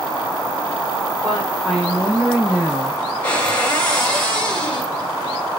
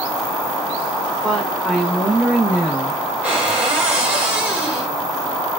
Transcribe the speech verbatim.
But I am wondering now.